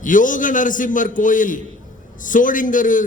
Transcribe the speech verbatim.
யோக நரசிம்மர் கோயில் சோழிங்கர்